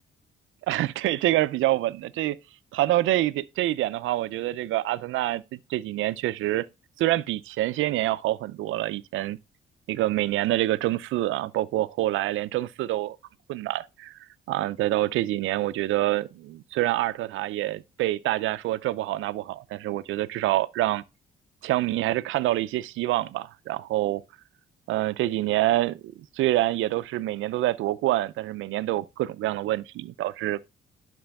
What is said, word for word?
对，这个是比较稳的。这谈到这一点这一点的话，我觉得这个阿森纳这这几年确实虽然比前些年要好很多了，以前那个每年的这个争四啊，包括后来连争四都很困难啊，再到这几年，我觉得虽然阿尔特塔也被大家说这不好那不好，但是我觉得至少让枪迷还是看到了一些希望吧。然后呃，这几年虽然也都是每年都在夺冠，但是每年都有各种各样的问题，导致